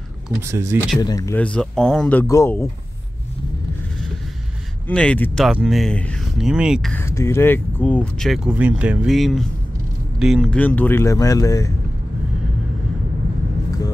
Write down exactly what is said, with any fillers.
cum se zice în engleză, on the go. Needitat, ne nimic, direct cu ce cuvinte îmi vin din gândurile mele